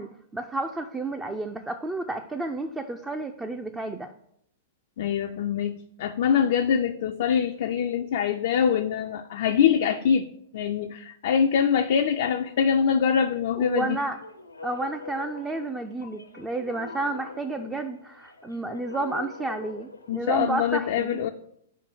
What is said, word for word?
بس هوصل في يوم من الايام، بس اكون متاكده ان انت هتوصلي للكارير بتاعك ده. ايوه فهماكي، اتمنى بجد انك توصلي للكارير اللي انت عايزاه، وان انا هجيلك اكيد يعني ايا كان مكانك، انا محتاجه ان انا اجرب الموهبه دي. وانا وانا كمان لازم اجيلك، لازم، عشان أنا محتاجه بجد م- نظام امشي عليه، ان نظام شاء بقى الله صحي. نتقابل